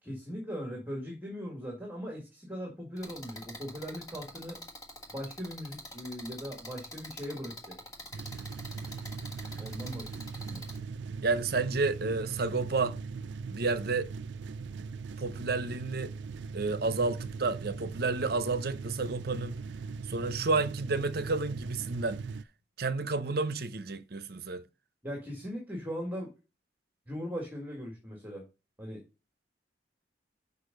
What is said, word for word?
Kesinlikle rap ölecek demiyorum zaten ama eskisi kadar popüler olmayacak. O popülerlik tahtını başka bir müzik ya da başka bir şeye bırakacak. Ondan bakıyorum. Yani sence e, Sagopa bir yerde popülerliğini e, azaltıp da ya popülerliği azalacak da Sagopa'nın sonra şu anki Demet Akalın gibisinden kendi kabuğuna mı çekilecek diyorsun sen? Ya kesinlikle şu anda Cumhurbaşkanıyla görüştü mesela. Hani